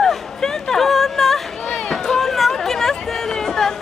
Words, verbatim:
出た。こんなこんな大きなステージ見たんだ。